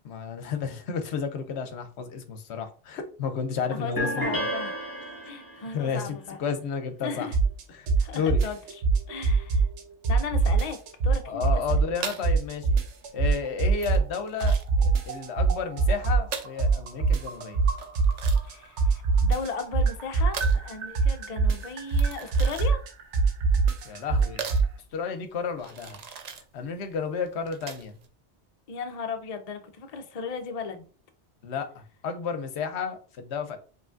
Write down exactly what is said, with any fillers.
ما ده اللي كنت بذاكره كده عشان احفظ اسمه الصراحة. ما كنتش عارف ان هو هو اسمه سهل ده. هو ماشي، صعب بس فعلا. كويس ان انا جبتها صح. دوري. شاطر. لا انا اللي سألاك، دورك انت اللي اه اه دوري انا. طيب ماشي. آه، ايه هي الدولة اللي اكبر مساحة في امريكا الجنوبية؟ دولة أكبر مساحة في أمريكا الجنوبية، أستراليا؟ يا لهوي، استراليا دي قارة لوحدها، امريكا الجنوبية قارة تانية. يا نهار أبيض، ده أنا كنت فاكرة أستراليا دي بلد. لا، اكبر مساحة في الدولة